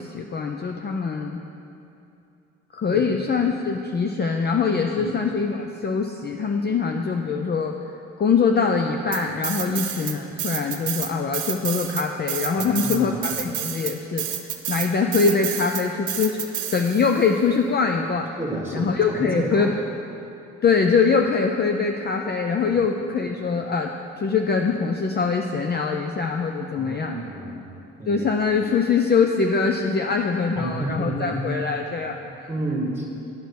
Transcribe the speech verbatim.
习惯，就他们可以算是提神，然后也是算是一种休息。他们经常就比如说工作到了一半，然后一群人突然就说啊我要去喝个咖啡，然后他们去喝咖啡其实也是拿一杯喝一杯咖啡去出，等于又可以出去逛一逛，然后又可以喝，对，就又可以喝一杯咖啡，然后又可以说啊出去跟同事稍微闲聊一下或者怎么样，就相当于出去休息个十几二十分钟，然后再回来这样。嗯，